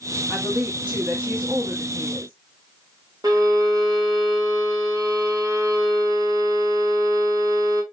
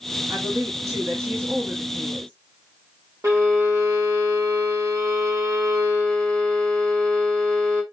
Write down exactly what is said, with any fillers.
I believe, too, that she is older than he is.